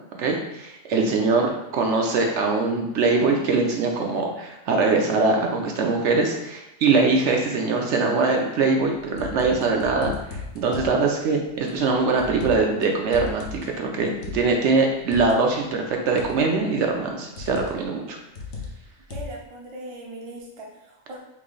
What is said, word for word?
¿ok? El señor conoce a un playboy que le enseña cómo a regresar a, a conquistar mujeres, y la hija de este señor se enamora del playboy, pero nadie sabe nada. Entonces la verdad es que es una muy buena película de, de comedia romántica. Creo que tiene, tiene la dosis perfecta de comedia y de romance. Se la recomiendo mucho. Ok, la pondré en mi lista.